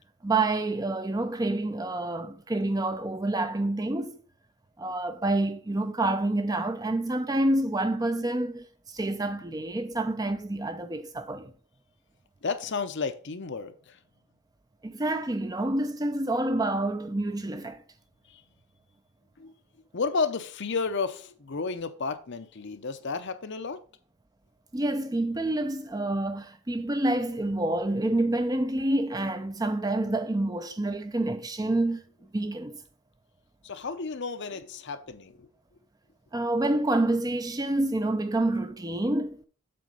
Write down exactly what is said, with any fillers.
by uh, you know craving uh, craving out overlapping things, uh, by you know carving it out. And sometimes one person stays up late, sometimes the other wakes up early. That sounds like teamwork. Exactly, long distance is all about mutual effect. What about the fear of growing apart mentally? Does that happen a lot? Yes, people lives uh, people lives evolve independently, and sometimes the emotional connection weakens. So, how do you know when it's happening? Uh, when conversations you know become routine,